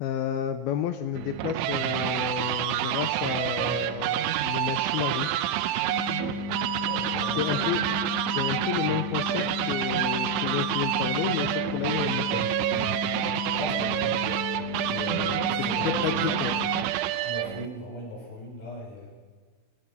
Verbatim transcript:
Euh, bah moi, je me déplace euh, grâce à les machines à vif. C'est un peu, c'est un peu le même concept que, que dont tu viens de parler, mais sauf que là, il y a une moteur. C'est très pratique. Hein.